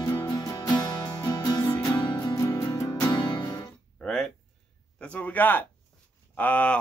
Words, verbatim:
C. All right? That's what we got. Uh,